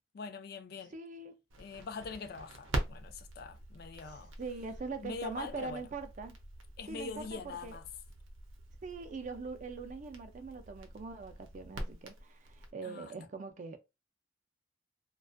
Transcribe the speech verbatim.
Bueno, bien, bien. Sí. Eh, vas a tener que trabajar. Bueno, eso está medio... Sí, eso es lo que está mal, pero, pero bueno, no importa. Es sí, mediodía no nada más. Sí, y los el lunes y el martes me lo tomé como de vacaciones, así que eh, no, es como que